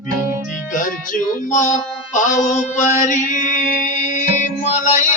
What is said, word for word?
बिनती गर्छु म पाऊ परी मलाई